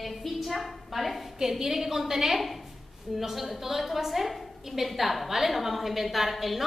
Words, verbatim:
ficha, ¿vale? Que tiene que contener, nosotros, todo esto va a ser inventado, ¿vale? Nos vamos a inventar el nombre.